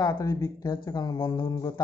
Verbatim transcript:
তাড়াতাড়ি বিক্রি হচ্ছে, কারণ বন্ধনগুলো